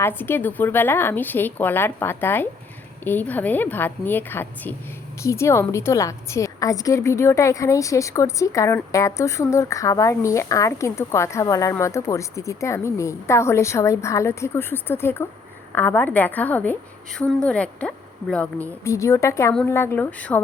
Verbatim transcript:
আজকে দুপুরবেলা আমি সেই কলার পাতায় এইভাবে ভাত নিয়ে খাচ্ছি, কি যে অমৃত লাগছে। আজকের ভিডিওটা এখানেই শেষ করছি, কারণ এত সুন্দর খাবার নিয়ে আর কিন্তু কথা বলার মতো পরিস্থিতিতে আমি নেই। তাহলে সবাই ভালো থেকো, সুস্থ থেকো, আবার দেখা হবে সুন্দর একটা ব্লগ নিয়ে। ভিডিওটা কেমন লাগলো সবাই